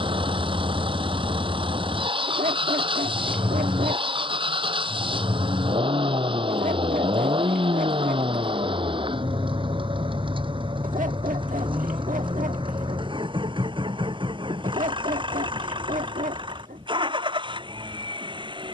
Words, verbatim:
(no speech)